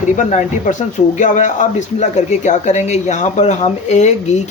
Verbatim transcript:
तकरीबन नब्बे परसेंट सूख गया हुआ है। अब बिस्मिल्लाह करके क्या करेंगे, यहाँ पर हम एक घी